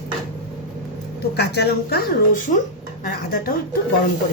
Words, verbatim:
তো কাঁচা লঙ্কা, রসুন আর আদাটাও একটু গরম করে